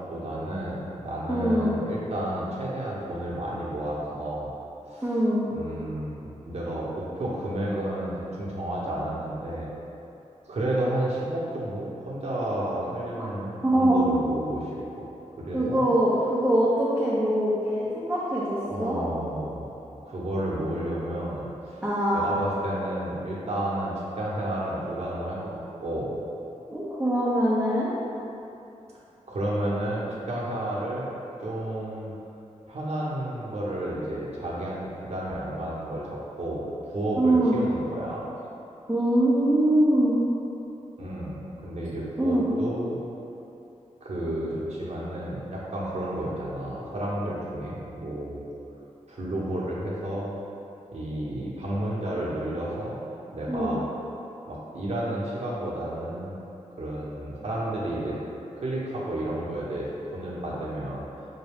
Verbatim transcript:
보다는 나는 음. 일단 최대한 돈을 많이 모아서 음. 음 내가 목표 금액은 대충 정하지 않았는데 그래도 한 십억 정도 혼자 살려는 방법을 어. 모으고 싶어. 그래서 그거, 그거 어떻게 모으게 생각해 뒀어? 어 그거를 모으려면 내가 아, 봤을 때는 일단은 직장 생활은 불가능할 것 같고 그러면은, 그러면은 직장 생활을 좀 편한 거를 이제 자기한테 부담이 안 가는 걸 잡고 부업을 음, 키우는 거야. 음, 음, 근데 이제 음, 부업도 그 좋지만은 약간 그런 거 있잖아. 사람들 중에 뭐 블로그를 해서 이 방문자를 늘려서 내가 음, 막 일하는 시간보다는 그런 사람들이 이제 클릭하고 이런 거에 대해서 돈을 받으면